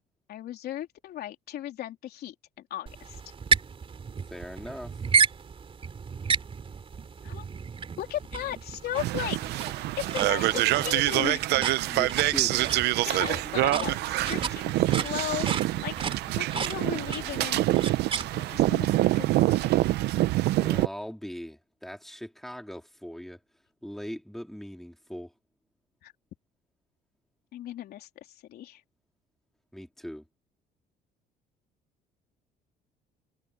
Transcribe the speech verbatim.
I reserve the right to resent the heat in August. Fair enough. Look at that snowflake. Ja gut, ich hoffe, die wieder weg, dann ist beim nächsten sind sie wieder drin. Ja. I'll be. That's Chicago for you. Late but meaningful. I'm gonna miss this city. Me too.